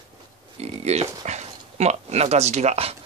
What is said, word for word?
よいしょ。まあ中敷きが